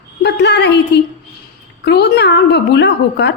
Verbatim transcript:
बतला रही थी। क्रोध में आग बबूला होकर